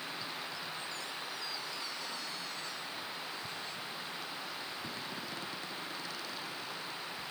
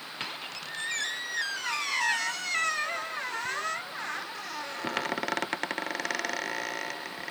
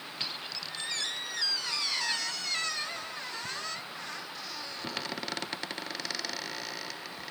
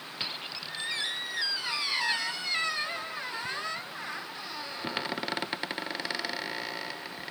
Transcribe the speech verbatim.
(no speech)